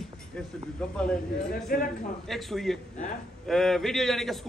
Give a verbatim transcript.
इस गब्बा ने एक सुई है वीडियो यानी कि